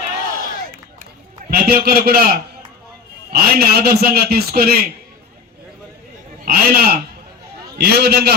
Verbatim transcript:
ప్రతి ఒక్కరు కూడా ఆయన్ని ఆదర్శంగా తీసుకొని ఆయన ఏ విధంగా